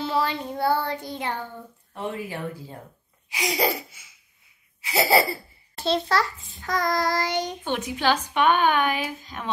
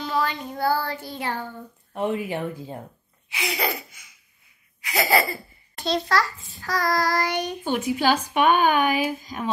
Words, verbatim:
morning, roadie-do. Oldie-do-dee-do. forty plus five. forty plus five. And what